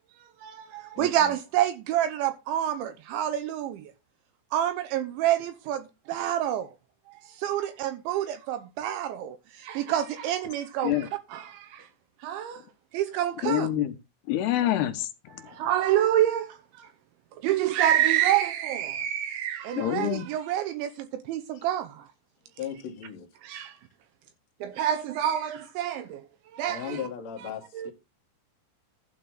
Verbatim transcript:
We got to stay girded up, armored. Hallelujah. Armored and ready for battle. Suited and booted for battle. Because the enemy is going to yeah. come. Huh? He's going to come. Yes. Hallelujah. You just got to be ready for him. And the ready, your readiness is the peace of God. Thank you, Jesus. That passes all understanding. That peace,